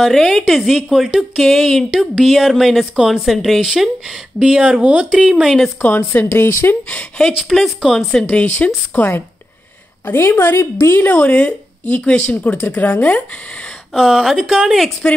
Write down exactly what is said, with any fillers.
rate is equal to K into B R minus concentration, B r O three minus concentration, H plus concentration squared. அதே மாதிரி B ல ஒரு equation கொடுத்திருக்காங்க. அதுக்கான experiment